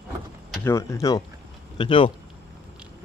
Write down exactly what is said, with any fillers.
Señor, señor, señor.